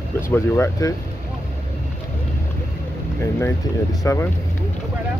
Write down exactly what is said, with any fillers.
which was erected in nineteen eighty-seven.